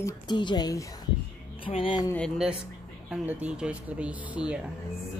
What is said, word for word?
D J coming in, and this, and the D J is gonna be here.